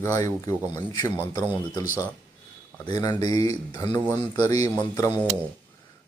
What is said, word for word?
గాయువుకి ఒక మంచి మంత్రం ఉంది తెలుసా? అదేనండి ధన్వంతరి మంత్రము.